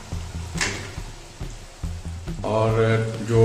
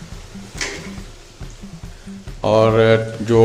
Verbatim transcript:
और जो